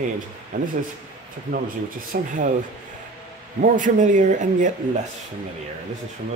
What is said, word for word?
change, and this is technology which is somehow more familiar and yet less familiar. This is familiar.